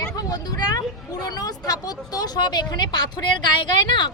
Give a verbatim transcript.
দেখো বন্ধুরা পুরনো স্থাপত্য সব এখানে পাথরের গায়ে গায়ে না